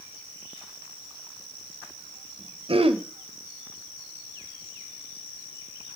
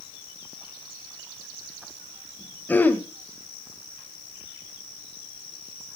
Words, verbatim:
(no speech)